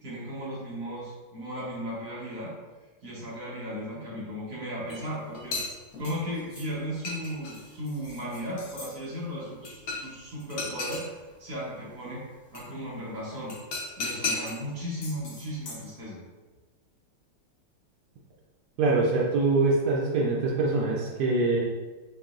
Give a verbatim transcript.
tienen como los mismos, como la misma realidad, y esa realidad es la que a mí como que me da pesar, porque como que pierden su, su humanidad, por así decirlo, su, su superpoder se antepone a como en verdad son, y eso me da muchísima, muchísima tristeza. Claro, o sea, tú estás escogiendo tres personas que